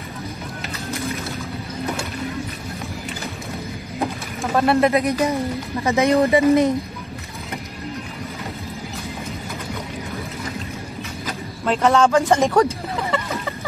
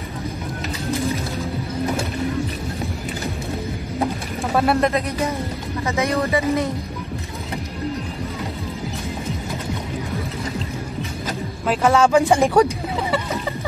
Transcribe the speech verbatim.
Kapan dadagi dyan? Nakadayudan ni. May kalaban sa likod.